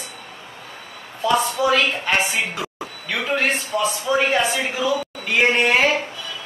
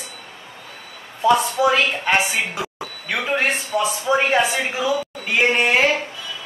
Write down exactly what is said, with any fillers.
phosphoric acid group. Due to this phosphoric acid group, D N A